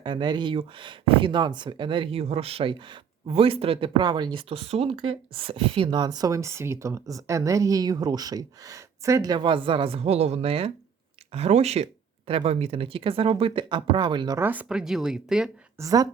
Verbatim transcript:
енергію фінансів, енергію грошей. Вистроїти правильні стосунки з фінансовим світом, з енергією грошей. Це для вас зараз головне. Гроші треба вміти не тільки заробити, а правильно розподілити за